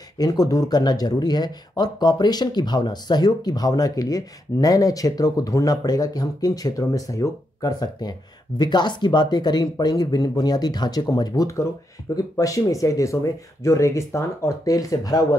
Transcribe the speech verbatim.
इनको दूर करना जरूरी है। और कॉपरेशन की भावना, सहयोग की भावना के लिए नए नए क्षेत्रों को ढूंढना पड़ेगा कि हम किन क्षेत्रों में सहयोग कर सकते हैं। विकास की बातें करनी पड़ेंगी, बुनियादी ढांचे को मजबूत करो, क्योंकि पश्चिम एशियाई देशों में जो रेगिस्तान और तेल से भरा हुआ